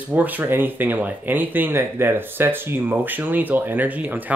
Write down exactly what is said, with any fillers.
works for anything in life. Anything that, that upsets you emotionally, it's all energy. I'm telling